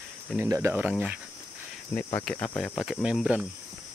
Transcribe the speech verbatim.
Ini tidak ada orangnya. Ini pakai apa ya? Pakai membran.